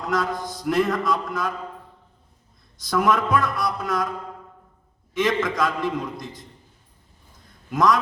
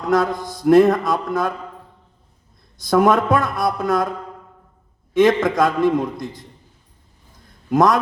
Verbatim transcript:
આપનાર, સ્નેહ આપનાર, સમર્પણ આપનાર એ પ્રકારની મૂર્તિ છે. મા